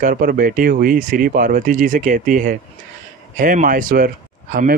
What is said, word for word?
कर पर बैठी हुई श्री पार्वती जी से कहती है, हे माहेश्वर, हमें